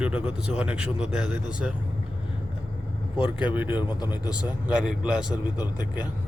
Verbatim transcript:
ভিডিওটা করতেছে অনেক সুন্দর দেখা যাইতেছে, ফোর কে ভিডিওর মতন হইতেছে গাড়ির গ্লাসের ভিতর থেকে।